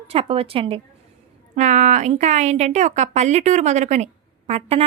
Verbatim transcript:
చెప్పవచ్చండి. ఇంకా ఏంటంటే ఒక పల్లెటూరు మొదలుకొని పట్టణ